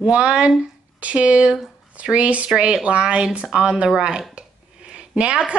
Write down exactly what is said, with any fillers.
One, two, three straight lines on the right. Now come